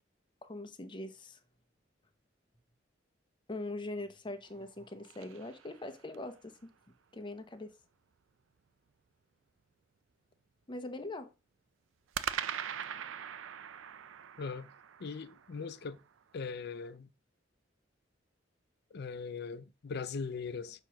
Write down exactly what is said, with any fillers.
como se diz, um gênero certinho, assim, que ele segue. Eu acho que ele faz o que ele gosta, assim, que vem na cabeça. Mas é bem legal. Ah, e música é, é, brasileiras.